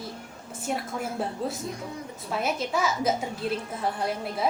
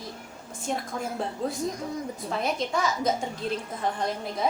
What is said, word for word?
circle yang bagus gitu, hmm, supaya kita nggak tergiring ke hal-hal yang negatif.